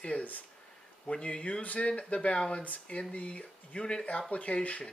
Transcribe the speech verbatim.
is when you're using the balance in the unit application,